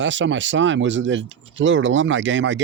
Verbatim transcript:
Last time I saw him was at the Delivered Alumni game. I